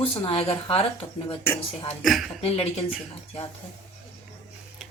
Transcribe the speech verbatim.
सुना है, अगर हारत तो अपने बच्चों से हार जाता, अपने लड़कियों से हार जाता है।